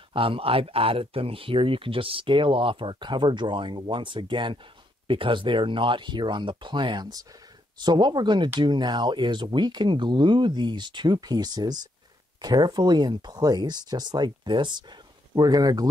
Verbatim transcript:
Um, I've added them here. You can just scale off our cover drawing once again because they are not here on the plans. So what we're going to do now is we can glue these two pieces carefully in place, just like this. We're going to glue